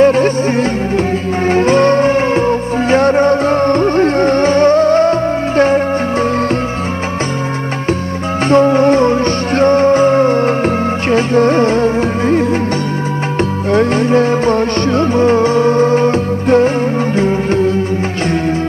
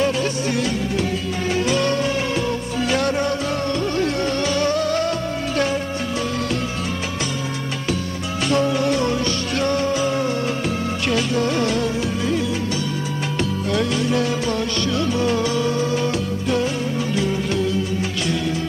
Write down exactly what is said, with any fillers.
Öyle başımı